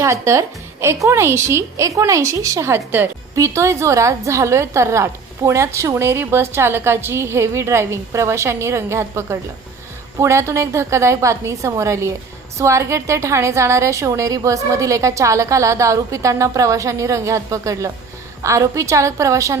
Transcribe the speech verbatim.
शहात्तर एकोणऐंशी एकोणऐंशी शहात्तर. पितोय जोरात झालोय तर्राट. पुण्यात शिवनेरी बस चालकाची हेवी ड्रायव्हिंग, प्रवाशांनी रंगेहात पकडलं. पुण्यातून एक धक्कादायक बातमी समोर आली आहे. स्वारगेट ते ठाणे जाणाऱ्या शिवनेरी बसमधील एका चालकाला दारू पिताना प्रवाशांनी रंगेहात पकडलं. आरोपी चालक प्रवाशांना